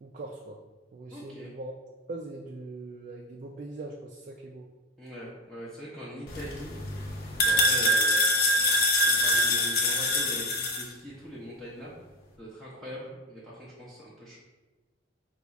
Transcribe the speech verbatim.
Ou Corse, quoi. Pour essayer de Ok. voir autre chose et de... avec des beaux paysages, quoi. C'est ça qui est beau. Ouais, ouais, c'est vrai qu'en Italie, bon, après, euh, je vais parler des endroits où il y a des pistes de ski et tout, les montagnes là, ça doit être incroyable. Mais par contre, je pense que c'est un peu chaud.